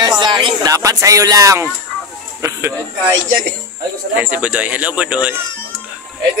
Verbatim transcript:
Dapat sa'yo lang. Ayan si Budoy. Hello, Budoy.